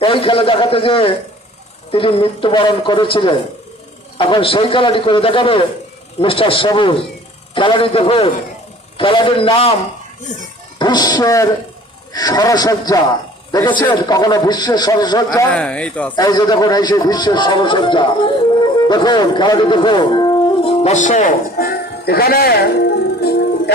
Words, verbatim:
এই খেলা দেখাতে যে তিনি মৃত্যুবরণ করেছিলেন। এখন সেই খেলাটি করে দেখাবে মিস্টার সবুজ। খেলাটি দেখুন, খেলাটির নাম ভীষ্মের সরসজ্জা। দেখেছেন কখনো ভীষ্মের সরসজ্জা? এই যে দেখুন, এই সেই ভীষ্মের সরসজ্জা। দেখুন খেলাটি দেখুন দর্শক। এখানে